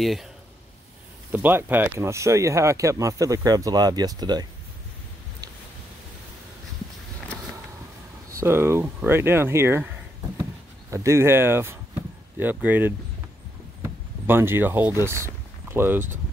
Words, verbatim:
the black pack, and I'll show you how I kept my fiddler crabs alive yesterday. So right down here I do have the upgraded bungee to hold this closed.